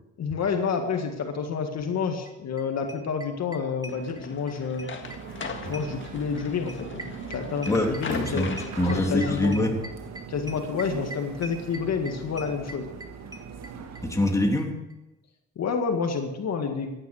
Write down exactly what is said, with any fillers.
Ouais, non, après, c'est de faire attention à ce que je mange. Euh, la plupart du temps, euh, on va dire que je mange, euh, je mange du poulet et du riz, en fait. Ça atteint ouais, le riz, donc, ça, tu manges assez équilibré. Quasiment tout. Ouais, je mange quand même très équilibré, mais souvent la même chose. Et tu manges des légumes? Ouais, ouais, moi j'aime tout, hein, les légumes.